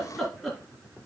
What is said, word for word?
(no speech)